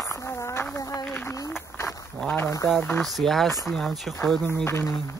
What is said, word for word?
سلام به همگی. ما الان در روسیه هستیم، همچی خودتون میدونیم.